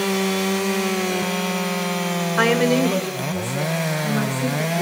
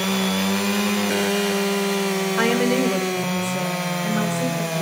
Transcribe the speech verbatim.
I am in England, and my secret